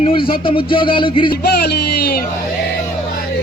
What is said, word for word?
నూరు శాతం ఉద్యోగాలు గిరిజ ఇవ్వాలి.